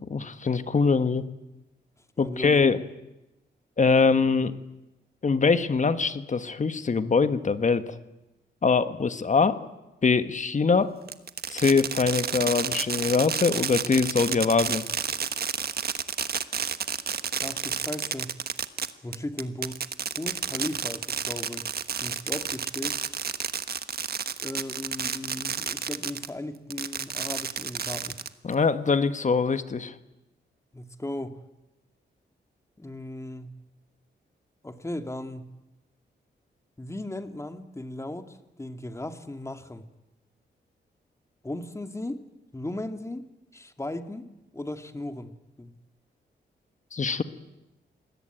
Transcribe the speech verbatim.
Finde ich cool irgendwie. Okay. Ähm, in welchem Land steht das höchste Gebäude der Welt? A. U S A, B. China, C. Vereinigte Arabische Emirate oder D. Saudi-Arabien? Ach du Scheiße. Wo steht denn Burj Burj Khalifa? Ich glaube, nicht draufgesteht. Ähm, ich glaube, in den Vereinigten Arabischen Emiraten. Ja, da liegst du auch richtig. Let's go. Mm, Okay, dann. Wie nennt man den Laut, den Giraffen machen? Grunzen sie, summen sie, schweigen oder schnurren? Sie sch